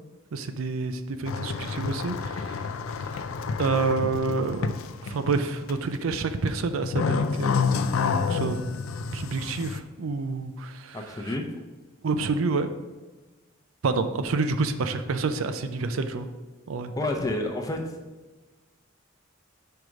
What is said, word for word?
C'est des, c'est des vérités ce qui s'est passé. Euh, enfin bref, dans tous les cas, chaque personne a sa vérité, que ce soit subjective ou absolue. Ou absolue, ouais. Pardon, absolue, du coup, c'est pas chaque personne, c'est assez universel, tu vois. Ouais, ouais c'est, en fait,